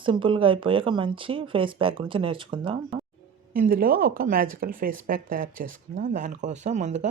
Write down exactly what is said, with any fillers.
సింపుల్గా అయిపోయి ఒక మంచి ఫేస్ ప్యాక్ గురించి నేర్చుకుందాం. ఇందులో ఒక మ్యాజికల్ ఫేస్ ప్యాక్ తయారు చేసుకుందాం. దానికోసం ముందుగా